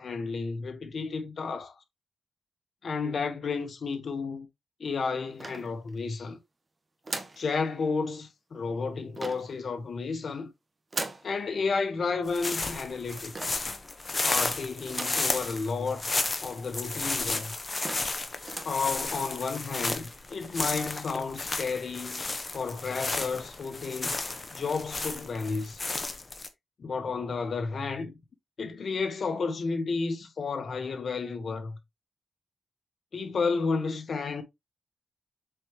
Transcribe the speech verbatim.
handling repetitive tasks. And that brings me to A I and automation, chatbots, robotic process automation, and A I driven analytics are taking over a lot of the routine work. Uh, on one hand, it might sound scary for freshers who think jobs could vanish. But on the other hand, it creates opportunities for higher value work. People who understand